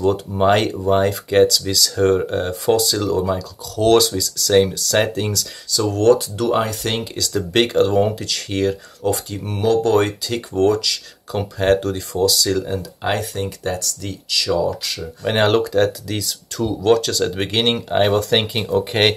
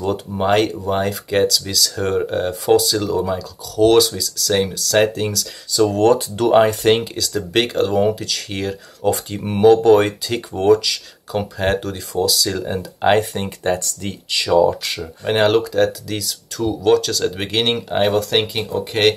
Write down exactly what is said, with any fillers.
what my wife gets with her uh, Fossil or Michael Kors with same settings. So what do I think is the big advantage here of the Moboi TicWatch compared to the Fossil? And I think that's the charger. When I looked at these two watches at the beginning, I was thinking, okay,